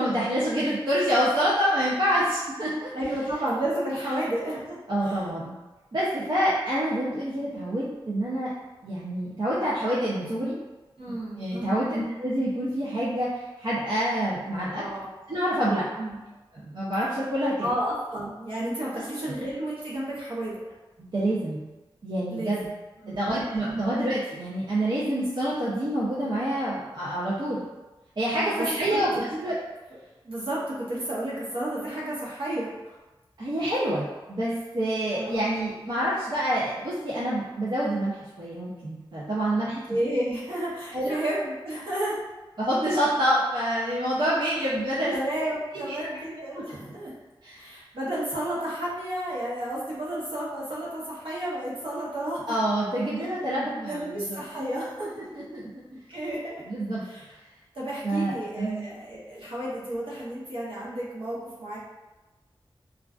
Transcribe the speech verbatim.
ده احنا لازم كده الترشي او السلطه ما ينفعش. ايوه طبعا لازم الحوادق. اه طبعا. بس فانا زي ما بتقولي كده اتعودت ان انا يعني اتعودت على الحوادق من صغري، يعني اتعودت ان لازم يكون في حاجه حادقه مع الاكل عشان اعرف ابلع، ما بعرفش اكلها كده. اه اصلا يعني انت ما بتاكليش غير وانت جنبك حوادق. ده لازم يعني بجد، ده لغايه لغايه دلوقتي يعني انا لازم السلطه دي موجوده معايا على طول. هي حاجه صحيه وفي نفس الوقت بالظبط كنت لسه اقول لك السلطه دي حاجه صحيه. هي حلوه بس يعني ما اعرفش بقى. بصي انا بزود الملح شويه ممكن، طبعا الملح ايه فهمت. بحط شطه فالموضوع بيقلب بدل بدل سلطه حاميه، يعني قصدي بدل سلطه صحيه بقت سلطه اه تجيب لنا ثلاثه مش صحيه. بالظبط. طب احكي لي الحوادق دي، واضح ان انت يعني عندك موقف معاك